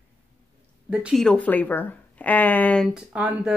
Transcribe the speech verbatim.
the Cheeto flavor. And on the